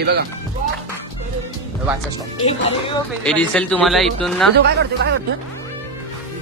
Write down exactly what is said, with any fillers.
बघा वाचा शॉप. हे डिझेल तुम्हाला इथून ना. काय करतो काय करतो